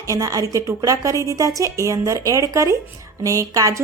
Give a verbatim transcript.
એના આ રીતે ટુકડા કરી દીધા છે એ અંદર એડ કરી અને કાજુ